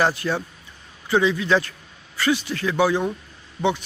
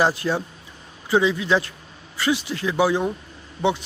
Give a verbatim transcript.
w której widać, wszyscy się boją, bo